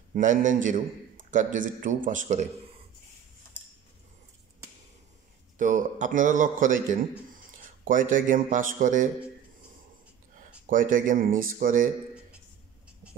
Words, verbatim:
Nine nine zero কাট digit two pass করে। তো আপনারা লক্ষ্য দেখেন কয়টা গেম পাস করে, কয়টা গেম মিস করে,